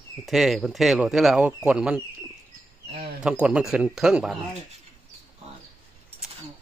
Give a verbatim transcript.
เท่มันเท่โหลดที่เราเอาก้นมันทั้งก้นมันขึ้นเทิงบาน